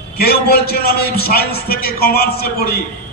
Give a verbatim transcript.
কেউ বলছেন আমি সায়েন্স থেকে কমার্সে পড়ি,